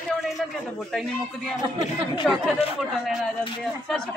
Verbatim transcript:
ਹੁਣ ਇਹਨਾਂ ਦੀਆਂ ਤਾਂ ਵੋਟਾਂ ਹੀ ਨਹੀਂ ਮੁੱਕਦੀਆਂ ਚੌਥੇ ਦਿਨ ਵੋਟਾਂ ਲੈਣ ਆ ਜਾਂਦੇ ਆ।